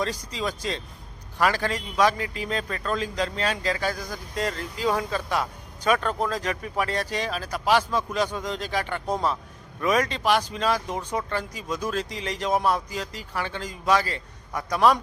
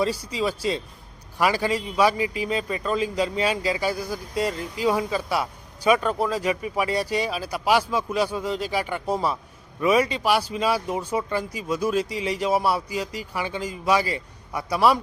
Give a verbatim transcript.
પરિસ્થિતિ વચ્ચે ખાણ ખનીજ વિભાગની ટીમે પેટ્રોલિંગ દરમિયાન ગેરકાયદેસર રીતે રેતી વહન કરતા છ ટ્રકોને ઝડપી પાડ્યા છે અને તપાસમાં ખુલાસો થયો છે કે આ ટ્રકોમાં રોયલ્ટી પાસ વિના દોઢસો ટનથી વધુ રેતી લઈ જવામાં આવતી હતી। ખાણ ખનીજ વિભાગે આ તમામ